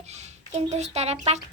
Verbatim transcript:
কিন্তু তারা পারত